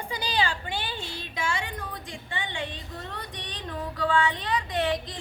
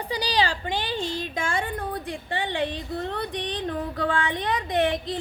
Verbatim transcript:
ਉਸਨੇ ਆਪਣੇ ਹੀ ਡਰ ਨੂੰ ਜਿੱਤਣ ਲਈ ਗੁਰੂ ਜੀ ਨੂੰ ਗਵਾਲੀਅਰ ਦੇ